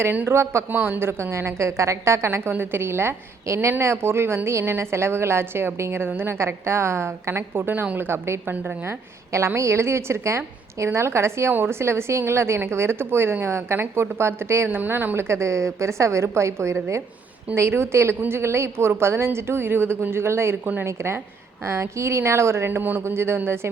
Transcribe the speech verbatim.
ரெண்டு ரூபாய்க்கு பக்கமாக வந்திருக்குங்க. எனக்கு கரெக்டாக கணக்கு வந்து தெரியல, என்னென்ன பொருள் வந்து என்னென்ன செலவுகள் ஆச்சு அப்படிங்கிறது வந்து நான் கரெக்டாக கணக்கு போட்டு நான் உங்களுக்கு அப்டேட் பண்ணுறேங்க. எல்லாமே எழுதி வச்சுருக்கேன், இருந்தாலும் கடைசியாக ஒரு சில விஷயங்கள் அது எனக்கு வெறுத்து போயிடுதுங்க. கணக்கு போட்டு பார்த்துட்டே இருந்தோம்னா நம்மளுக்கு அது பெருசாக வெறுப்பாகி போயிடுது. இந்த இருபத்தேழு குஞ்சுகளில் இப்போ ஒரு பதினஞ்சு டு இருபது குஞ்சுகள் தான் இருக்குன்னு நினைக்கிறேன். கீரினால் ஒரு ரெண்டு மூணு குஞ்சு தான் வந்துச்சு.